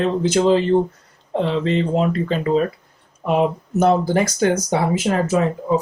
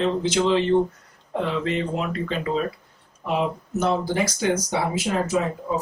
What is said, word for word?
whichever you uh, way you want, you can do it. Uh, now the next is the Hermitian adjoint of